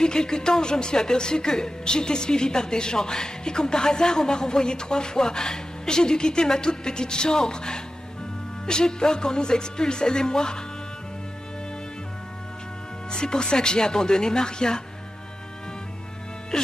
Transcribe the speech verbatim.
Depuis quelque temps, je me suis aperçue que j'étais suivie par des gens. Et comme par hasard, on m'a renvoyée trois fois. J'ai dû quitter ma toute petite chambre. J'ai peur qu'on nous expulse, elle et moi. C'est pour ça que j'ai abandonné Maria.